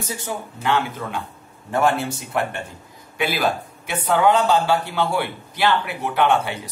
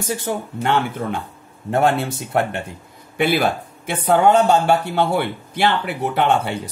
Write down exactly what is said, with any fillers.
શીખશો? ના મિત્રો ના, નવા નિયમ શીખવા જ નથી. પહેલી વાત કે સરવાળા બાદબાકીમાં હોય ત્યાં આપણે ગોટાળા થાય છે.